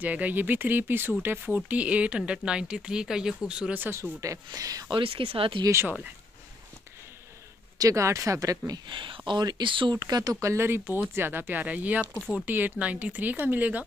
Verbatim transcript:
जाएगा। ये भी थ्री पीस सूट है, forty eight hundred ninety three का ये खूबसूरत सा सूट है और इसके साथ ये शॉल है जगार्ड फैब्रिक में। और इस सूट का तो कलर ही बहुत ज़्यादा प्यारा है। ये आपको फोर्टी एट नाइन्टी थ्री का मिलेगा